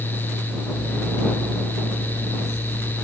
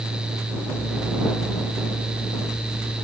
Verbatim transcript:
(no speech)